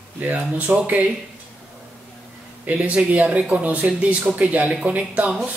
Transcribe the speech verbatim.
Le damos OK. Él enseguida reconoce el disco que ya le conectamos